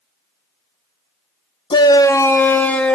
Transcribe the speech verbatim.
Gol!